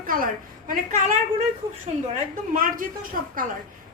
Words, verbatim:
Colour, মানে কালারগুলোই খুব সুন্দর, একদম মার্জিত সব কালার।